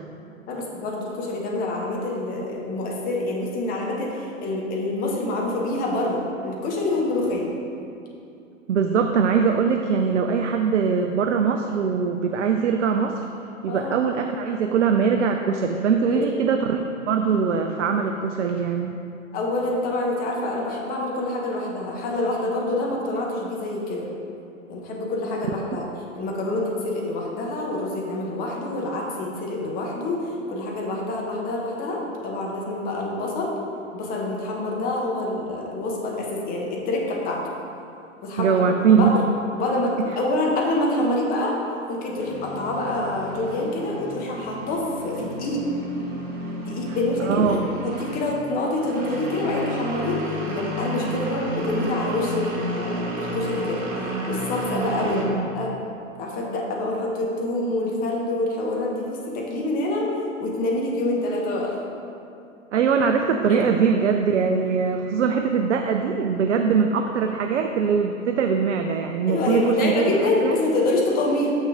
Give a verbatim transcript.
لأ بس برضه الكشري ده من العلامات ال المؤثرة يعني بُصّي من العلامات ال ال المصر معروفة بيها برّه، الكشري والملوخية. بالضبط، أنا عايزة أقول لِك يعني لو أي حد برّه مصر وبيبقى عايز يرجع مصر، بيبقى آه. أول أكلة عايز ياكلها أمّا يرجع الكشري، فأنتِ قولي لي كده طريقتِك برضه في عمل الكشري يعني. أولًا طبعًا أنتِ عارفة أنا باحب أعمل كل حاجة لوحدها، حاجة لواحدة برضه ده ما اقتنعتش بيه زي كده، يعني باحب كل حاجة لوحدها، المكرونة تتسلق لوحدها والرز يتعمل لوحده والعدس يتسلق لوحده، كل حاجة لوحدها، لوحدها، لوحدها، طبعًا لازم بقى البصل، البصل المتحمّر ده هو ال الوصفة الأساسية يعني التركة بتاعته، بيتحمّر جوّعتيني. بعد بعد ما ت أولًا قبل ما تحمّريه بقى ممكن تروحي مقطّعاه بقى جوليان كده وتروحي حاطاه في في دقيق. دقيق بالمِلْك كده، آه. حطّيه كده تقعدي تنطريه كده وبعدين تحمّريه، يبقى مقرمش كده وجميل على وش ال الكشري كده، والصلصة بقى والدقة، عارفة الدقة بقى ونحط التوم والخل والحوارات دي، بُصّي تاكليه من هنا وتنامي لِك يومين تلاتة بقى. أيوه أنا عرفت الطريقة دي بجد يعني خصوصًا حتّة الدقة دي بجد من أكتر الحاجات اللي بتتعب المعدة، يعني إنِّك أيوه كل هي كشري متعبة كده جدًا بس ما تقدريش تقاوميها.